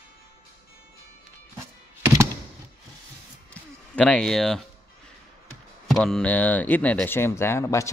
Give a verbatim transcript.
Cái này còn ít này để cho em giá nó ba trăm.